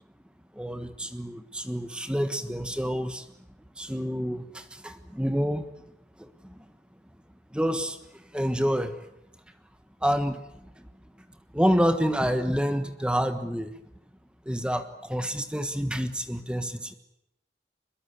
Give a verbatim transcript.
or to to flex themselves, to you know just enjoy. And one other thing I learned the hard way is that consistency beats intensity.